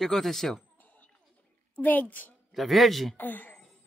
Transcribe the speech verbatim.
que aconteceu? Verde. Tá verde? É.